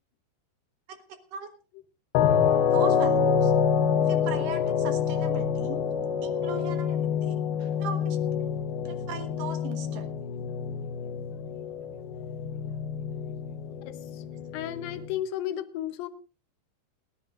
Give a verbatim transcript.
Like technology, those values. If we prioritize sustainability, inclusion, and equity, innovation can amplify those instead. Yes, and I think so. Me the so